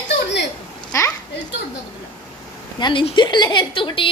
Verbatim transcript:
ഞാൻ നിന്റെ